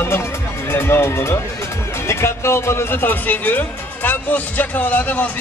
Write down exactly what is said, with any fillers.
Ne olduğunu. Dikkatli olmanızı tavsiye ediyorum. Hem bu sıcak havalarda vazgeçmeyin.